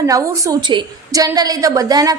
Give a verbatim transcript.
નવું શું છે? જનરલી તો બધાના